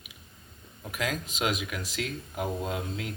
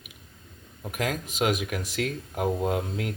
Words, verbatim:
Okay, so as you can see, our meat